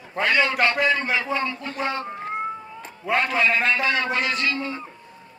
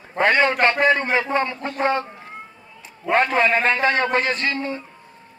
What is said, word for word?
Kwa hiyo utapeli umekuwa mkubwa, watu wanadanganya kwenye simu,